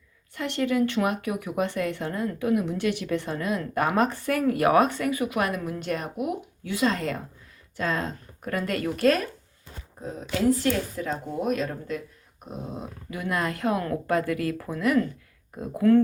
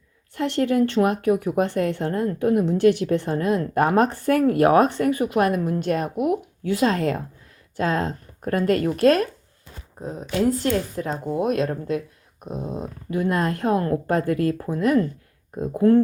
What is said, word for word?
사실은 중학교 교과서에서는 또는 문제집에서는 남학생, 여학생 수 구하는 문제하고 유사해요. 자, 그런데 이게 그 엔씨에스라고 여러분들 그 누나, 형, 오빠들이 보는 그 공